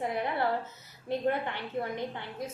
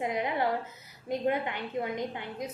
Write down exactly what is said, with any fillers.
సరే కదా. మీకు కూడా థ్యాంక్ యూ అండి. Thank you